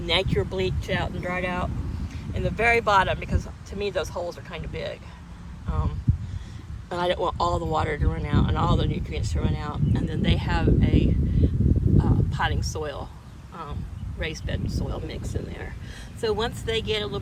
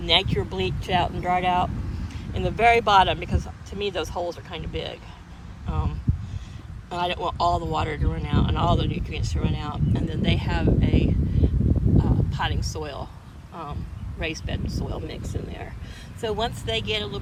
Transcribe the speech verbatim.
nature bleached out and dried out. In the very bottom, because to me those holes are kind of big. Um, and I don't want all the water to run out and all the nutrients to run out. And then they have a uh, potting soil, um, raised bed soil mix in there. So once they get a little